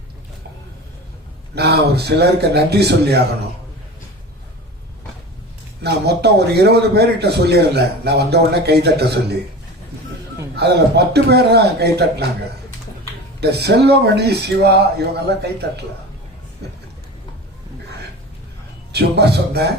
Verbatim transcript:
நான் ஒரு சிலருக்கு நன்றி சொல்லி ஆகணும். நான் மொத்தம் ஒரு இருபது பேர்கிட்ட சொல்லியிருந்தேன் நான் வந்த உடனே கைத்தட்ட சொல்லி. அதுல பத்து பேர் தான் கை தட்டினாங்க. இந்த செல்வமணி, சிவா இவங்கெல்லாம் கை தட்டல. சும்மா சொன்னேன்.